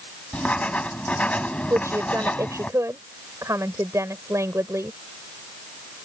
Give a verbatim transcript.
"Would she have done it if she could?" commented Dennis languidly.